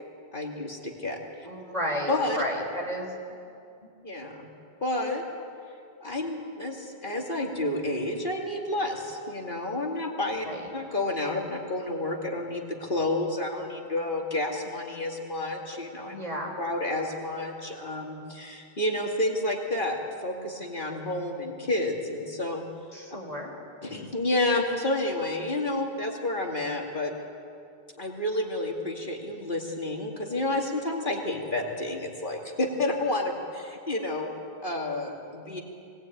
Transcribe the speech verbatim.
I used to get. Right, But right. That is yeah, but I'm as as I do age, I need less, you know? I'm not buying I'm right. not going out, I'm not going to work, I don't need the clothes, I don't need, uh, gas money as much, you know, I don't Yeah. go out as much, um, you know, things like that, focusing on home and kids, and so Sure. yeah, so anyway, you know, that's where I'm at, but I really, really appreciate you listening because, you know, I sometimes I hate venting. It's like I don't want to, you know, uh, be